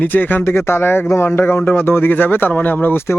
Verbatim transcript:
নিচে এখান থেকে তারা একদম আন্ডারগ্রাউন্ডের মাধ্যমে ওদিকে যাবে, তার মানে আমরা বুঝতে